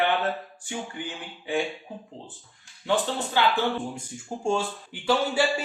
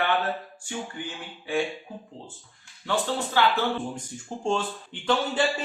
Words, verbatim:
se o crime é culposo. Nós estamos tratando do homicídio culposo, então independente